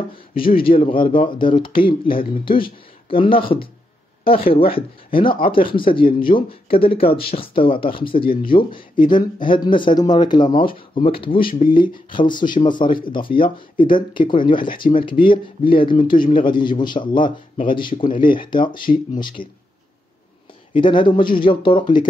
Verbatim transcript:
جوج ديال المغاربه داروا تقييم لهذا المنتوج. كناخذ اخر واحد هنا عطيه خمسة ديال النجوم، كذلك هذا الشخص تا عطاه خمسة ديال النجوم. اذا هاد الناس هادو ما ريكلاماوش وما كتبوش باللي خلصوا شي مصاريف اضافيه، اذا كيكون عندي واحد الاحتمال كبير باللي هذا المنتوج ملي غادي نجيبو ان شاء الله ما غاديش يكون عليه حتى شي مشكل. اذا هادو هما جوج ديال الطرق اللي